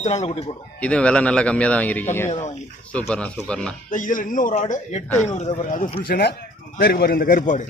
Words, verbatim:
நாள் குட்டி போடும். இதுவும் விலை நல்லா கம்மியாக தான் வாங்கியிருக்கீங்க. சூப்பர்ண்ணா சூப்பர்ண்ணா. இதில் இன்னும் ஒரு ஆடு எட்டு ஐநூறு பாருங்க, அது ஃபுல் சென இருக்கு பாருங்க. இந்த கருப்பாடு